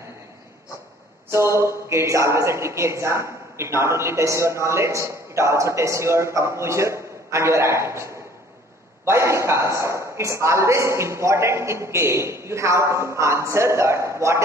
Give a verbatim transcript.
analytics. So GATE is always a tricky exam. It not only tests your knowledge, it also tests your composure and your attitude. Why? Because it's always important in GATE, you have to answer that what